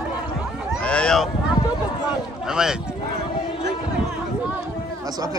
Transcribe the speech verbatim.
Hey yo. Am I? That's okay.